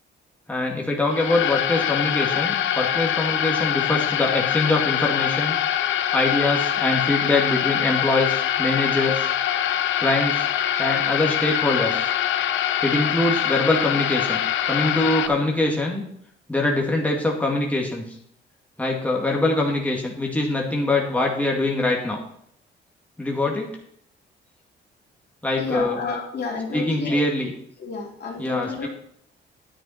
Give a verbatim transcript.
And if I talk about workplace communication, workplace communication refers to the exchange of information, ideas, and feedback between employees, managers, clients, and other stakeholders. It includes verbal communication. Coming to communication, there are different types of communications, like uh, verbal communication, which is nothing but what we are doing right now. Did you got it? Like Yeah, uh, yeah, I speaking totally, clearly. yeah, I Yeah, totally speak.